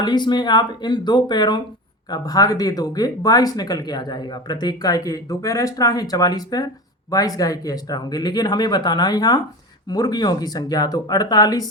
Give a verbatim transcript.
चालीस में आप इन दो पैरों का भाग दे दोगे, बाईस निकल के आ जाएगा। प्रत्येक गाय के दो पैर एक्स्ट्रा हैं, चवालीस पैर, बाईस गाय के एक्स्ट्रा होंगे। लेकिन हमें बताना है यहाँ मुर्गियों की संख्या, तो अड़तालीस